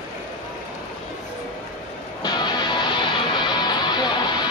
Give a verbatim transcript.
(no speech)